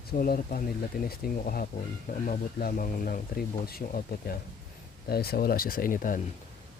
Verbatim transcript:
solar panel na tinesting ko kahapon na umabot lamang ng three volts yung output niya dahil sa wala siya sa initan.